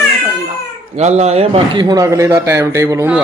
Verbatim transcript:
ਗੱਲ ਆ ਇਹ। ਬਾਕੀ ਹੁਣ ਅਗਲੇ ਦਾ ਟਾਈਮ ਟੇਬਲ ਉਹਨੂੰ